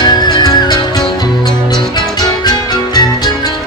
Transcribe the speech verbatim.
(no speech)